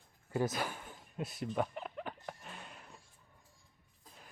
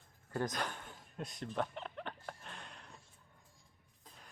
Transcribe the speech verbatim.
그래서 신발